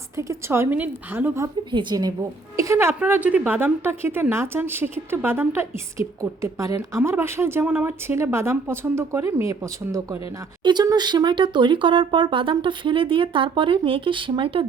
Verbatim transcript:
থেকে ছয় মিনিট ভালোভাবে ভেজে নেব। এখানে আপনারা যদি বাদামটা খেতে না চান সেক্ষেত্রে বাদামটা স্কিপ করতে পারেন। আমার বাসায় যেমন আমার ছেলে বাদাম পছন্দ করে, মেয়ে পছন্দ করে না, এই জন্য সেমাইটা তৈরি করার পর বাদামটা ফেলে দিয়ে তারপরে মেয়েকে সেমাইটা